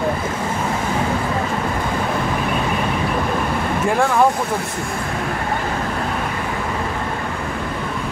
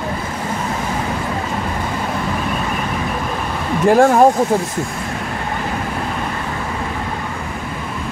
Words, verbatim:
Gelen halk otobüsü.